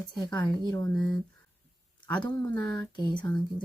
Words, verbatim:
제가 알기로는 아동문학계에서는 굉장히